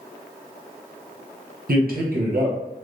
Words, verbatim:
He had taken it up